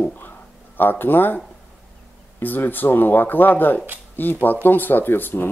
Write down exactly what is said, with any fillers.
окна, изоляционного оклада, и потом, соответственно,